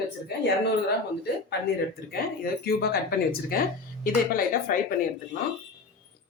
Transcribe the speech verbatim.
வச்சிருக்கேன். இரநூறு கிராம் வந்துட்டு பன்னீர் எடுத்திருக்கேன். இதை கியூபாக கட் பண்ணி வச்சுருக்கேன். இதை இப்போ லைட்டாக ஃப்ரை பண்ணி எடுத்துக்கலாம்.